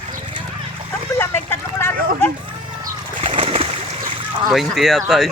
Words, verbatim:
Ang pala, may tatlo ko lalo. twenty yata.